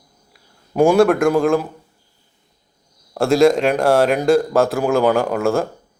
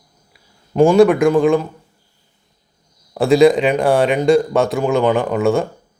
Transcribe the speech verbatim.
മൂന്ന് ബെഡ്റൂമുകളും അതിൽ രണ്ട് ബാത്റൂമുകളുമാണ് ഉള്ളത്.